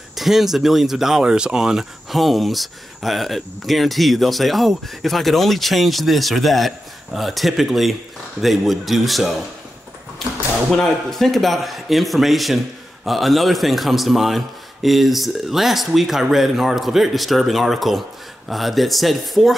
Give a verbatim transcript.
tens of millions of dollars on homes, uh, I guarantee you they'll say, oh, if I could only change this or that, uh, typically they would do so. Uh, when I think about information, uh, another thing comes to mind is last week I read an article, a very disturbing article, uh, that said four